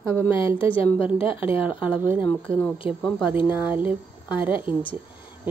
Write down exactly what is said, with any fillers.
അപ്പോൾ മേലത്തെ ജമ്പറിൻ്റെ അടയാള അളവ് നമുക്ക് നോക്കിയപ്പം പതിനാല് അര ഇഞ്ച്